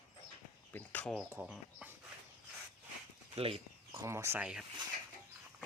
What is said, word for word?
เป็นท่อของเลดของมอไซค์ครับ